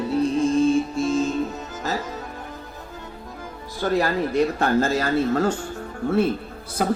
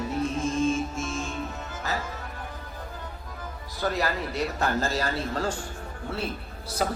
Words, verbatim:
sorry यानी देवता, नर यानी मनुष्य, मुनि, सब